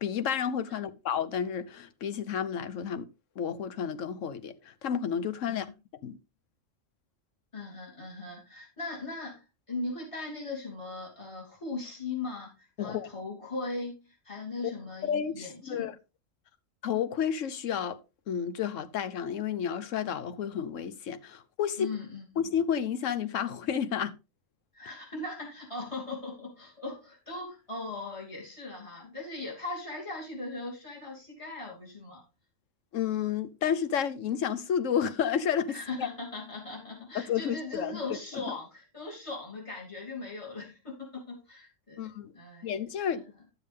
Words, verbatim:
比一般人会穿的薄，但是比起他们来说，他们我会穿的更厚一点，他们可能就穿两层。嗯哼嗯哼，那那你会戴那个什么呃护膝吗？然后头盔，还有那个什么盔眼镜？是头盔是需要嗯最好戴上的，因为你要摔倒了会很危险。呼吸嗯嗯，呼吸会影响你发挥啊。那哦哦都哦也是了哈，但是也怕摔下去的时候摔到膝盖啊，不是吗？嗯，但是在影响速度和摔到膝盖要做就出选这这这种择。爽，那种爽的感觉就没有了。对，嗯，哎，眼镜儿，